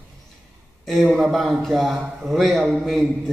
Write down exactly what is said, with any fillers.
È una banca realmente